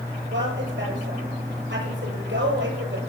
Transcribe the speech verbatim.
Well, it's better so. I can simply go away for good.